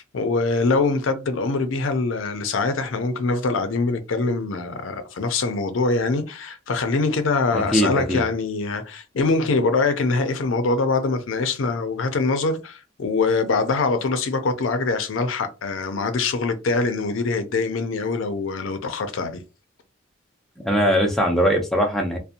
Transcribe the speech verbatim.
ولو امتد الأمر بيها ل- لساعات احنا ممكن نفضل قاعدين بنتكلم آه، في نفس الموضوع يعني. فخليني كده اكيد أسألك اكيد. يعني آه، ايه ممكن يبقى رأيك النهائي في الموضوع ده بعد ما تناقشنا وجهات النظر؟ وبعدها على طول اسيبك واطلع اجري عشان الحق آه، ميعاد الشغل بتاعي، لان مديري هيتضايق مني قوي لو لو اتأخرت عليه. انا لسه عند رايي بصراحه ان